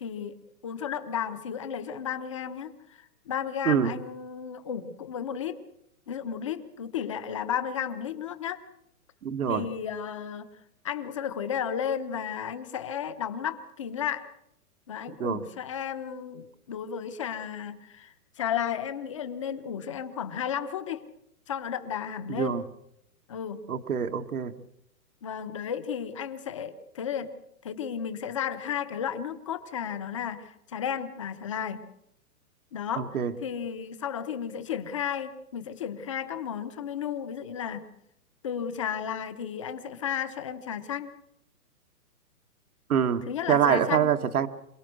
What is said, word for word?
thì uống cho đậm đà một xíu, anh lấy cho em ba mươi gam nhé. ba mươi gam ừ. anh ủ cũng với một lít. Ví dụ một lít cứ tỷ lệ là ba mươi gam một lít nước nhé. Đúng rồi. Thì uh, anh cũng sẽ phải khuấy đều lên và anh sẽ đóng nắp kín lại. Và anh ủ cho em, đối với trà trà lai em nghĩ là nên ủ cho em khoảng hai mươi lăm phút đi, cho nó đậm đà hẳn lên. Rồi. Ừ. Ok, ok. Vâng, đấy thì anh sẽ thế là thế thì mình sẽ ra được hai cái loại nước cốt trà, đó là trà đen và trà lai. Đó, okay. Thì sau đó thì mình sẽ triển khai mình sẽ triển khai các món trong menu. Ví dụ như là từ trà lai thì anh sẽ pha cho em trà chanh. Ừ, thứ nhất là trà lai là pha ra trà chanh.